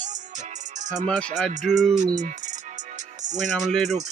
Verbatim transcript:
how much I do when I'm little